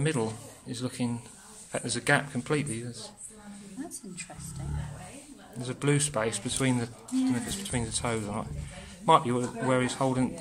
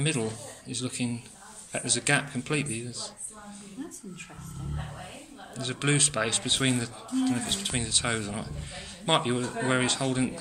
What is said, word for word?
middle is looking, there's a gap completely. There's, That's interesting. There's a blue space between the, I don't know if it's between the toes or not. Might be where he's holding